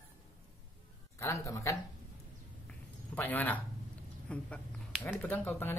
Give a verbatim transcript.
Sekarang kita makan. Empaknya mana? Empak. Jangan dipegang kalau tangannya.